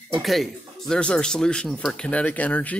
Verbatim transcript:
Okay, so there's our solution for kinetic energy.